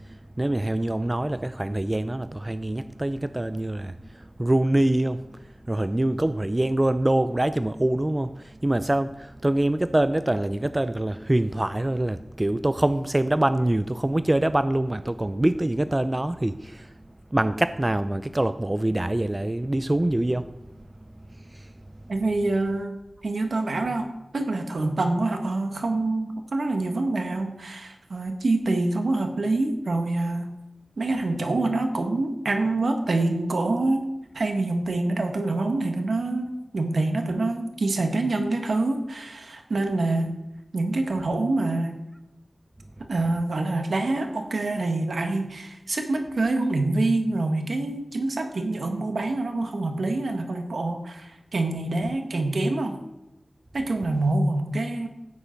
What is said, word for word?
Nếu mà theo như ông nói là cái khoảng thời gian đó là tôi hay nghe nhắc tới những cái tên như là Rooney không? Rồi hình như có một thời gian Ronaldo cũng đá cho em u đúng không? Nhưng mà sao tôi nghe mấy cái tên đấy toàn là những cái tên gọi là huyền thoại thôi, là kiểu tôi không xem đá banh nhiều, tôi không có chơi đá banh luôn mà tôi còn biết tới những cái tên đó. Thì bằng cách nào mà cái câu lạc bộ vĩ đại vậy lại đi xuống dữ vậy không? Tại vì uh, thì như tôi bảo đâu, tức là thượng tầng của họ không có rất là nhiều vấn đề, uh, chi tiền không có hợp lý, rồi uh, mấy cái thằng chủ của nó cũng ăn vớt tiền của, thay vì dùng tiền để đầu tư đội bóng thì tụi nó dùng tiền đó tụi nó chi xài cá nhân cái thứ, nên là những cái cầu thủ mà uh, gọi là đá ok này lại xích mích với huấn luyện viên, rồi cái chính sách chuyển nhượng mua bán nó cũng không hợp lý, nên là câu lạc bộ càng ngày đá càng kém không. Nói chung là một cái